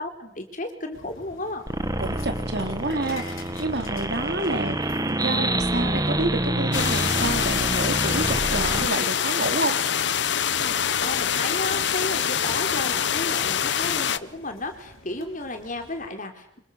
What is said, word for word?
Mình bị stress kinh khủng luôn á. Cũng chập chờn quá ha. Nhưng mà hồi đó là do làm sao để có biết được cái nguyên nhân làm sao mà mỗi cũng chập chờn như vậy rồi khó ngủ hông? Ơ, mình thấy á, cái hình như đó do là cái, gọi là, cái thói quen ngủ của mình á, kiểu, giống như là nha, với lại là